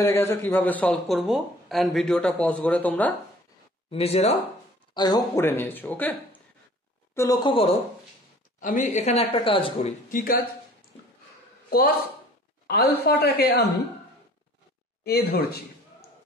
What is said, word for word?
হয়ে গেছে কিভাবে সলভ করব এন্ড ভিডিওটা পজ করে তোমরা নিজেরা আই হোপ করে নিয়েছো। ওকে, তো লক্ষ্য করো আমি এখানে একটা কাজ করি। কি কাজ? কস আলফাটাকে আমি এ ধরছি,